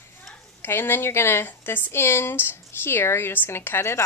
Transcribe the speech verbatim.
Okay, and then you're gonna, this end here, you're just gonna cut it off.